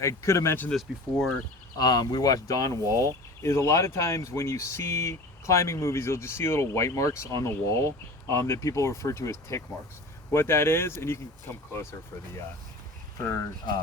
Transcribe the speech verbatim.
I could have mentioned this before um, we watched Dawn Wall, is a lot of times when you see climbing movies, you'll just see little white marks on the wall um, that people refer to as tick marks. What that is, and you can come closer for the uh, for uh,